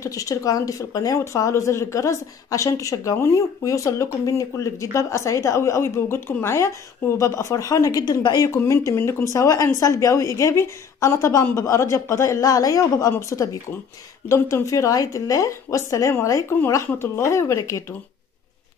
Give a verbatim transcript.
تشتركوا عندي في القناه وتفعلوا زر الجرس عشان تشجعوني ويوصل لكم مني كل جديد. ببقى سعيده قوي قوي بوجودكم معايا، وببقى فرحانه جدا باي كومنت منكم سواء سلبي او ايجابي. انا طبعا ببقى راضيه بقضاء الله عليا وببقى مبسوطه بيكم. دمتم في رعايه الله، والسلام عليكم ورحمه الله وبركاته.